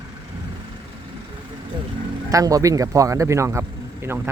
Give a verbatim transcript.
ตั้งบอบินกับพอกันเด้อพี่น้องครับพี่น้อง